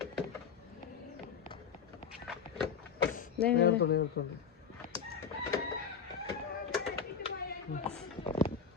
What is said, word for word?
നേരത്തോണ്ട് നേരത്തോണ്ട്